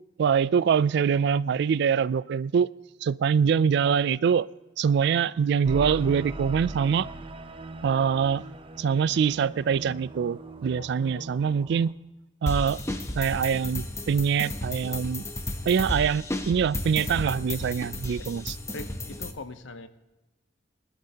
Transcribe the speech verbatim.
Wah, itu kalau misalnya udah malam hari di daerah Blok M itu sepanjang jalan itu semuanya yang jual gulai tikungan sama uh, sama si sate taichan itu biasanya, sama mungkin uh, kayak ayam penyet, ayam ya ayam inilah penyetan lah biasanya gitu Mas. Rick, itu kalau misalnya